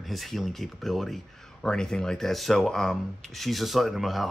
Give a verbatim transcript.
his healing capability or anything like that. So um, she's just letting him know how